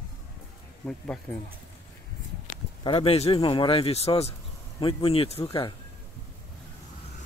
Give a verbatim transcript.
Muito bacana. Parabéns, viu, irmão? Morar em Viçosa. Muito bonito, viu, cara?